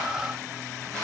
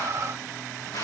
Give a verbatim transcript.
(no speech)